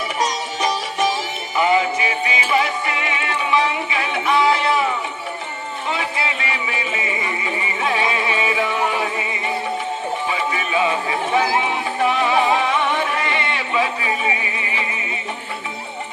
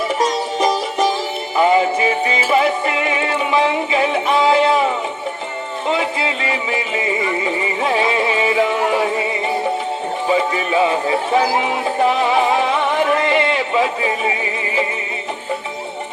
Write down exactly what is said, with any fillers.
आज दिवस मंगल आया, उजली मिली है राहें, बदला है संसार है बदली।